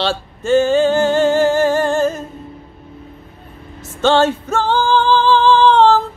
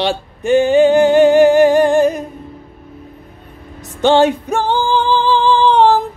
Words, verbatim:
A te stai pronto